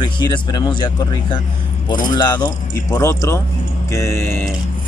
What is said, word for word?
Corregir, esperemos ya corrija por un lado, y por otro que